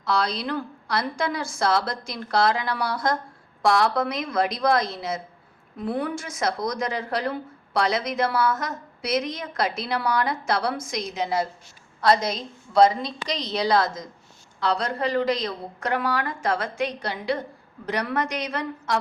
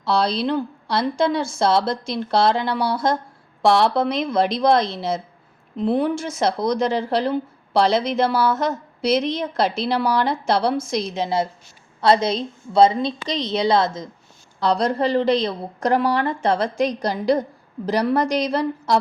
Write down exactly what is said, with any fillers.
ஆயினும் அந்தணர் சாபத்தின் காரணமாக பாபமே வடிவாயினர். மூன்று சகோதரர்களும் பலவிதமாக பெரிய கடினமான தவம் செய்தனர். அதை வர்ணிக்க இயலாது. அவர்களுடைய உக்கிரமான தவத்தை கண்டு பிரம்மதேவன்